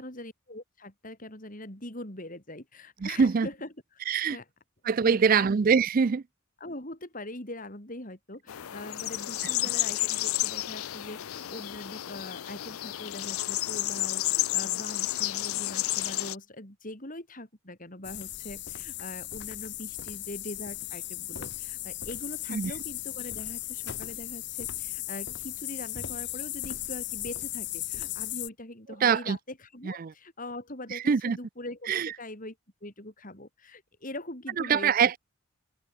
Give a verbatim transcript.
কেন জানি ছাদটা কেন জানি না দ্বিগুণ বেড়ে যায়। অ্যা হয়তোবা ঈদের আর আনন্দে। ও হতে পারে ঈদের আনন্দেই হয়তো। আ মানে দুপুর বেলার আইটেম গুলোতে দেখা যাচ্ছে যে অন্যান্য আ আইটেম থাকলেও দেখা যাচ্ছে পোলাও, আ মাংস, মুরগি মাংস বা রোস্ট এ যেগুলোই থাকুক না কেন বা হচ্ছে আ অন্যান্য মিষ্টির যে ডেজার্ট আইটেম গুলো। আ এগুলো হু, থাকলেও হু। কিন্তু মানে দেখা যাচ্ছে সকালে দেখা যাচ্ছে আ খিচুড়ি রান্না করার পরেও যদি একটু আরকি বেঁচে থাকে, আমি ওইটাকে কিন্তু ওটা হয় আপনি রাতে খাবো হ্যাঁ। অ অথবা দেখা যাচ্ছে দুপুরের কোনো একটা টাইমে ওই খিচুড়িটুকু খাবো। এরকম মানে কিন্তু ওটা হয়ে আপনার এত থাকে।